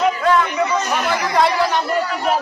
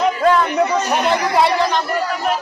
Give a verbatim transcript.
সবাই